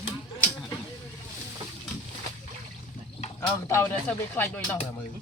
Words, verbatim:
เอาเตาเนี่ยจะมีใครด้วยน้องเหรอมึง